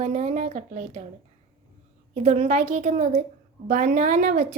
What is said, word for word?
Banana കട്ട്ലേറ്റാണ്. ഇതുണ്ടാക്കിയിരിക്കുന്നത് banana വെച്ച്